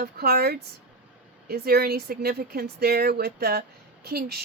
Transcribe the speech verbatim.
of cards. Is there any significance there with the King